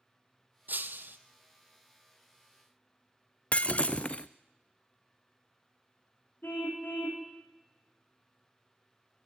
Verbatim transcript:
(no speech)